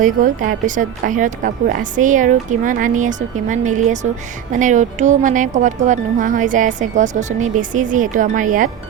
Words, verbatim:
হৈ গ'ল। তাৰপিছত বাহিৰত কাপোৰ আছেই আৰু কিমান আনি আছোঁ কিমান মেলি আছোঁ, মানে ৰ'দটো মানে ক'ৰবাত ক'ৰবাত নোহোৱা হৈ যায় আছে, গছ গছনি বেছি যিহেতু আমাৰ ইয়াত।